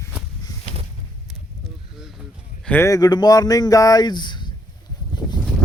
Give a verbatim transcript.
Hey, good morning guys.